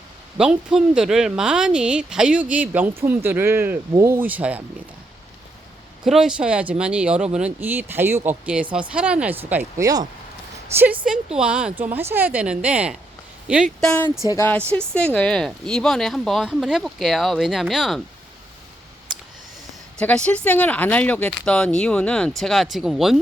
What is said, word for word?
명품들을 많이 다육이 명품들을 모으셔야 합니다. 그러셔야지만이 여러분은 이 다육 업계에서 살아날 수가 있고요. 실생 또한 좀 하셔야 되는데 일단 제가 실생을 이번에 한번 한번 해볼게요. 왜냐면 제가 실생을 안 하려고 했던 이유는 제가 지금 원